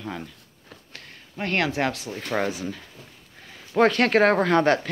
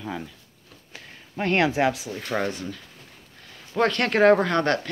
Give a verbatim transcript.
Hun. My hand's absolutely frozen. Boy, I can't get over how that